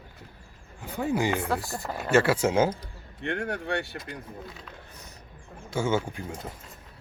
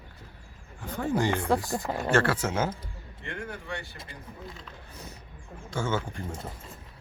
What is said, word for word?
Fajny jest. Jaka cena? Jedyne dwadzieścia pięć złotych. To chyba kupimy to.